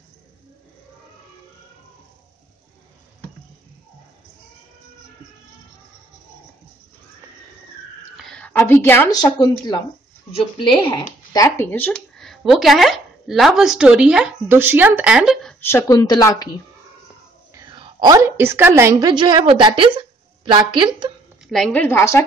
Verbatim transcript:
अभिज्ञान शकुंतलम जो प्ले है, that is, वो क्या है? लव स्टोरी है दुष्यंत एंड शकुंतला की, और इसका लैंग्वेज जो है वो दैट इज प्राकृत लैंग्वेज, भाषा